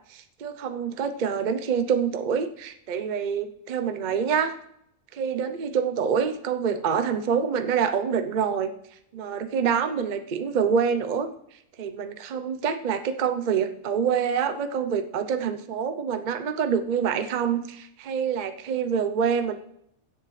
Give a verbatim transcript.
chứ không có chờ đến khi trung tuổi. Tại vì theo mình nghĩ nhá, khi đến khi trung tuổi, công việc ở thành phố của mình nó đã ổn định rồi, mà khi đó mình lại chuyển về quê nữa, thì mình không chắc là cái công việc ở quê á, với công việc ở trên thành phố của mình á, nó có được như vậy không? Hay là khi về quê mình